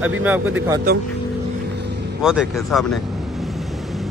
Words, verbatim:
अभी मैं आपको दिखाता हूँ, वो देखे सामने